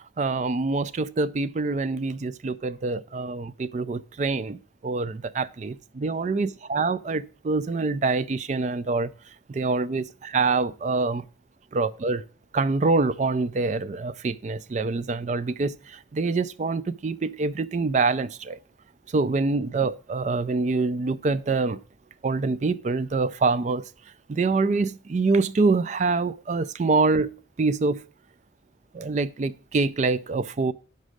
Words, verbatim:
Uh, most of the people, when we just look at the um, people who train or the athletes, they always have a personal dietitian and all. They always have um, proper control on their uh, fitness levels and all, because they just want to keep it everything balanced, right? So when the uh, when you look at the olden people, the farmers, they always used to have a small piece of like like cake like a food